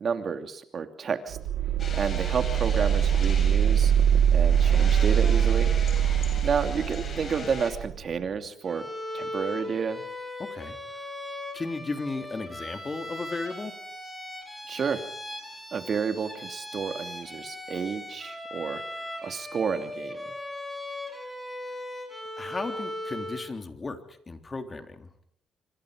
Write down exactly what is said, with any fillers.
numbers, or text, and they help programmers read news and change data easily. Now, you can think of them as containers for temporary data. Okay. Can you give me an example of a variable? Sure. A variable can store a user's age or a score in a game. How do conditions work in programming?